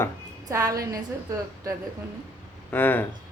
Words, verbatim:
চাল এনেছে তো একটা দেখুন। হ্যাঁ